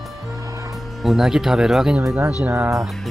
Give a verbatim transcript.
うなぎ食べるわけにもいかんしな。